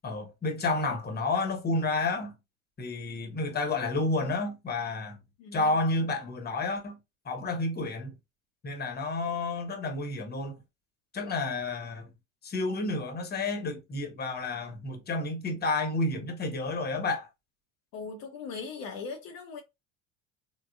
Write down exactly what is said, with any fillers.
ở bên trong nòng của nó nó phun ra á, thì người ta gọi là lưu huỳnh á, và Ừ. cho như bạn vừa nói á, phóng ra khí quyển nên là nó rất là nguy hiểm luôn. Chắc là siêu núi lửa nó sẽ được diện vào là một trong những thiên tai nguy hiểm nhất thế giới rồi á bạn. Ồ, tôi cũng nghĩ như vậy á chứ nó nguy